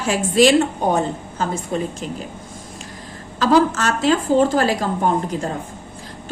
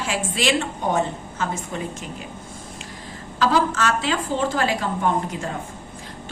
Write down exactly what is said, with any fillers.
Hexanol हम इसको लिखेंगे। अब हम आते हैं फोर्थ वाले कंपाउंड की तरफ।